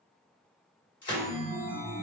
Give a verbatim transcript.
(no speech)